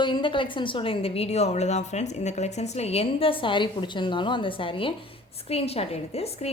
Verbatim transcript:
So இந்த கலெக்ஷன்ஸோட இந்த video அவ்வளோதான் ஃப்ரெண்ட்ஸ். இந்த கலெக்ஷன்ஸில் எந்த சாரீ பிடிச்சிருந்தாலும் அந்த சாரியை ஸ்க்ரீன்ஷாட் எடுத்து ஸ்க்ரீன்